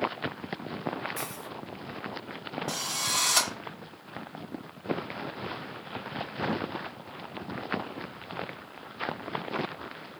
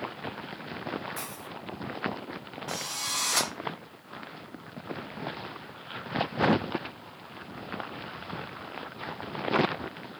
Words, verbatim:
(no speech)